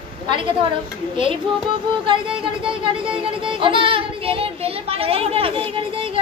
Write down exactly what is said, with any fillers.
গাড়ি কথা বলো এই ফু ফু ফু গাড়ি যাই গাড়ি যাই গাড়ি যাই গাড়ি যাই গাড়ি যাই গাড়ি যাই গাড়ি যাই